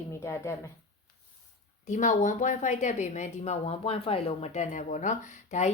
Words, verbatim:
မီတာတက်မယ်ဒီမှာone point five တက်ပေမဲ့ဒီမှာone point five လုံးမတက်နဲ့ပေါ့နော်ဒါ